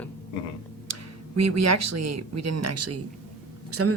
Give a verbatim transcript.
Mm-hmm. We we actually we didn't actually some of